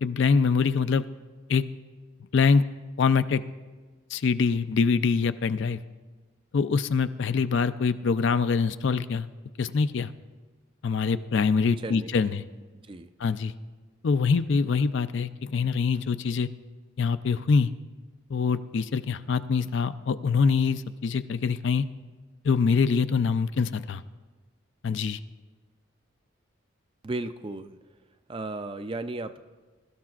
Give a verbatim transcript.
कि blank memory का मतलब एक ब्लैंक फॉर्मेटेड सीडी, डीवीडी या पेन ड्राइव। तो उस समय पहली बार कोई प्रोग्राम अगर इंस्टॉल किया, तो किसने किया? हमारे प्राइमरी टीचर ने। टीचर ने। जी। हाँ जी। तो वहीं पे वही बात है कि कहीं न कहीं जो चीज़ें यहाँ पे हुईं, वो टीचर के हाथ में ही था और उन्होंने ही सब चीज़ें करके दिखाईं, जो मेरे लिए तो नामुमकिन सा था। हाँ जी। बिल्कुल। अ, यानी आप